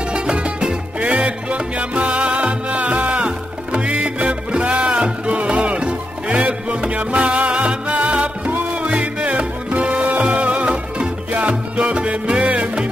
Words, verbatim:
Έχω μια μάνα που είναι βράχος, έχω μια μάνα που είναι βουνό, γι' αυτό δεν έμεινε